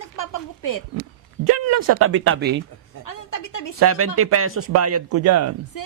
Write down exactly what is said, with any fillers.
nagpapagupit? Diyan lang sa tabi-tabi. Anong tabi-tabi? seventy pesos bayad ko dyan.